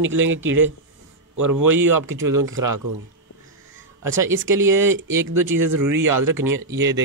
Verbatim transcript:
निकलेंगे कीड़े और वही आपकी चूज़ों की खुराक होगी। अच्छा, इसके लिए एक दो चीज़ें ज़रूरी याद रखनी है। ये